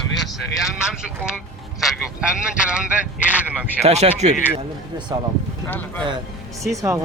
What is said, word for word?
Yəni mənim üçün onun fərqi yoxdur. Əlimdən gələndə elədim həmişə. Təşəkkür. Əlim, salam. Bəli, bəli. Siz hal